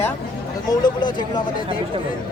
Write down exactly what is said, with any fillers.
মৌলগুলো যেগুলো আমাদের